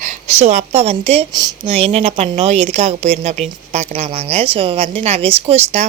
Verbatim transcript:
So அப்போ வந்து என்னென்ன பண்ணோம், எதுக்காக போயிருந்தோம் அப்படின்னு பார்க்கலாம் வாங்க. ஸோ வந்து நான் வெஸ்ட் கோஸ்ட் தான்